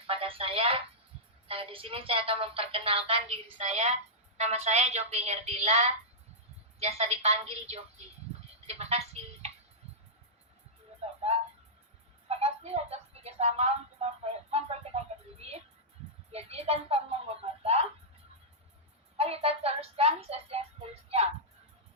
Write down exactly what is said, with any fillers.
Pada saya, uh, di sini saya akan memperkenalkan diri saya. Nama saya Jovi Herdila, biasa dipanggil Jovi. Terima kasih. Terima kasih atas kerjasama untuk memperkenalkan diri. Jadi tanpa mengumumkan, mari kita teruskan sesi yang seterusnya.